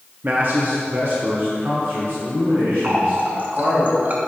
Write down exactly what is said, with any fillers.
Masses, Vespers, Concerts, Illuminations, Choir